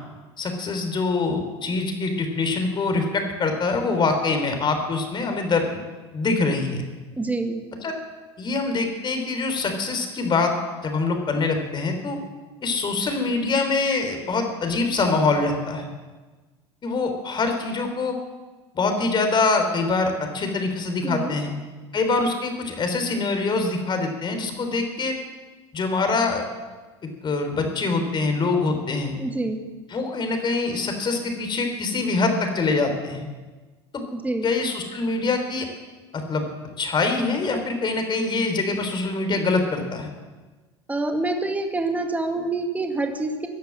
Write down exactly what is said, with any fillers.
Success जो चीज़ की definition को रिफ्लेक्ट करता है वो वाक़ई में आपको उसमें हमें दर दिख रही है। जी। अच्छा, ये हम देखते हैं कि जो सक्सेस की बात जब हम लोग करने लगते हैं तो इस सोशल मीडिया में बहुत अजीब-सा माहौल रहता है कि वो हर चीज़ों को बहुत ही ज़्यादा कई बार अच्छे तरीके से हुँ, दिखाते हैं। कई बार उसके कुछ ऐसे सिनेरियोज़ दिखा देते हैं जिसको देख के जो हमारा एक बच्चे होते हैं, लोग होते हैं, जी, वो कहीं न कहीं सक्सेस के पीछे किसी भी हद तक चले जाते हैं। तो जी। क्या ये सोशल मीडिया की मतलब अच्छाई है या फिर कहीं न कहीं ये इस जगह पर सोशल मीडिया गलत करता है? अ, मैं तो ये कहना चाहूँगी कि हर चीज़ के